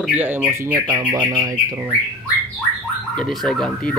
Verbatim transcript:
dia emosinya tambah naik teman. Jadi saya ganti